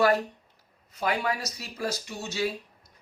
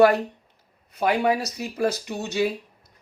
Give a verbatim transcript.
i, five minus three plus two j,